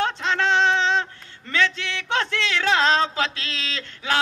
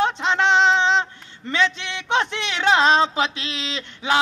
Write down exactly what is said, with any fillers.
छाना मेची कोसी रापति